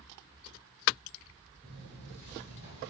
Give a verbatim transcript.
(no speech)